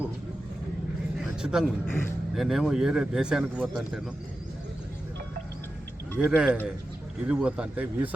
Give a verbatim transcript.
ఖచ్చితంగా ఉంది. నేనేమో ఏరే దేశానికి పోతాంటేను, ఏరే ఇది పోతాంటే వీసా